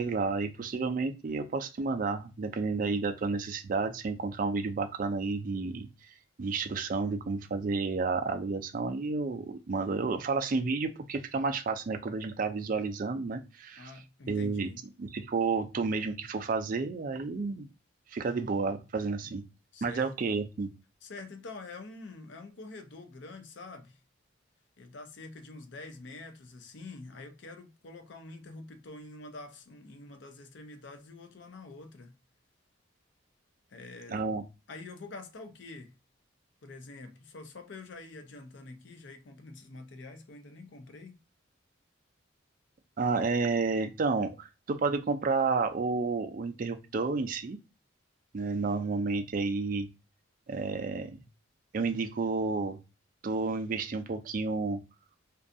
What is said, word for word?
sei lá, e possivelmente eu posso te mandar, dependendo aí da tua necessidade, se eu encontrar um vídeo bacana aí de, de instrução de como fazer a, a ligação, aí eu mando. Eu falo assim vídeo porque fica mais fácil, né, quando a gente tá visualizando, né? Ah, e, se for tu mesmo que for fazer, aí fica de boa fazendo assim. Mas é ok, assim. Certo, então, é um, é um corredor grande, sabe? Ele está a cerca de uns dez metros, assim. Aí eu quero colocar um interruptor em uma das, em uma das extremidades e o outro lá na outra. Ah, Aí eu vou gastar o quê? Por exemplo, só, só para eu já ir adiantando aqui, já ir comprando esses materiais que eu ainda nem comprei. ah, é, então, tu pode comprar o, o interruptor em si, né? Normalmente aí é, eu indico tu investir um pouquinho